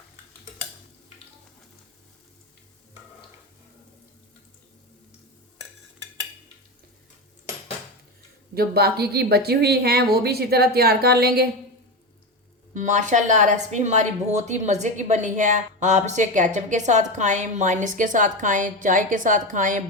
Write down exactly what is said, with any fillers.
जो बाकी की बची हुई हैं वो भी इसी तरह तैयार कर लेंगे। माशाल्लाह रेसिपी हमारी बहुत ही मज़े की बनी है। आप इसे केचप के साथ खाएं, मायोनीज के साथ खाएं, चाय के साथ खाएं,